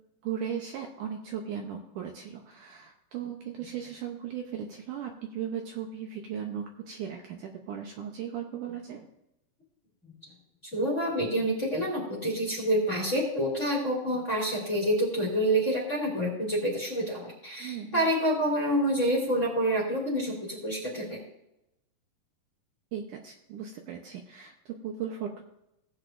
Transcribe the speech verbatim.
ঘুরে এসে অনেক ছবি আর নোট করেছিল। তো কিন্তু শেষে সব গুলিয়ে ফেলেছিল। আপনি কিভাবে ছবি, ভিডিও আর নোট গুছিয়ে রাখেন যাতে পরে সহজেই গল্প বলা যায়? ছবি বা ভিডিও নিতে গেলে না প্রতিটি ছবির পাশে কোথায়, কখন, কার সাথে যে তথ্য এগুলো লিখে রাখলে না পরে খুঁজে পেতে সুবিধা হয়। হুম। তারিখ বা প্রমাণ অনুযায়ী ফোল্ডার করে রাখলেও কিন্তু সবকিছু পরিষ্কার থাকে। ঠিক আছে, বুঝতে পেরেছি। তো Google ফটো